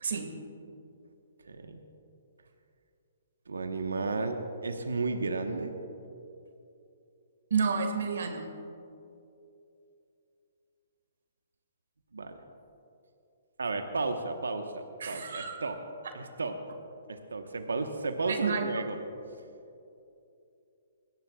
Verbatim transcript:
Sí. Ok. ¿Tu animal es muy grande? No, es mediano. Vale. A ver, pausa, pausa, pausa. Stop, stop, stop. Se pausa, se pausa Pues no el hay- juego.